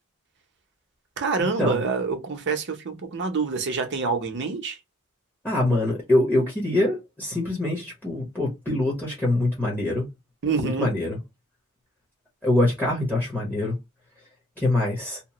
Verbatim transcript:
Caramba, Então, eu confesso que eu fiquei um pouco na dúvida. Você já tem algo em mente? ah, mano, eu, eu queria simplesmente, tipo, pô, piloto acho que é muito maneiro. Muito Uhum. maneiro. Eu gosto de carro, então acho maneiro. Que mais?